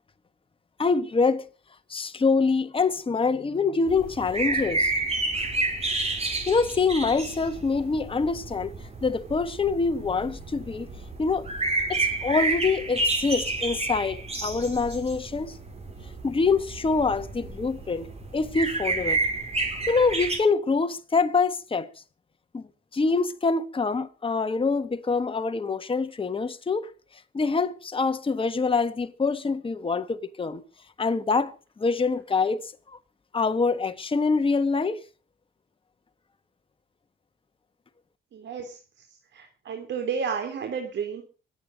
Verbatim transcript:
I breathe slowly and smile even during challenges. You know, seeing myself made me understand that the person we want to be, you know, it's already exists inside our imaginations. Dreams show us the blueprint if we follow it. You know, we can grow step by steps. Dreams can come, uh, you know, become our emotional trainers too. They helps us to visualize the person we want to become, and that vision guides our action in real life. Yes, and today I had a dream